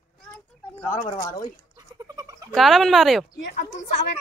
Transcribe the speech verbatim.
कारा बनवा रहे हो? कारा बनवा रहे हो?